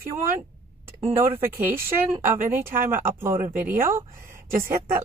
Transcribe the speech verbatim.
If you want notification of any time I upload a video, just hit that